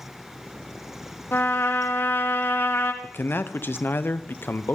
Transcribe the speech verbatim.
Can that which is neither become both?